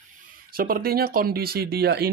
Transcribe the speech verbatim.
Sepertinya kondisi dia ini